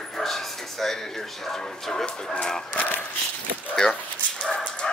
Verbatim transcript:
She's excited here. She's doing terrific now. Here.